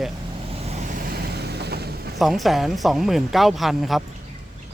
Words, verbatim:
สองแสนสองหมื่นเก้าพันครับ